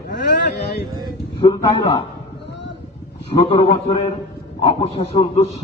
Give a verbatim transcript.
শুধু তাই নয়, সতেরো বছরের অপশাসন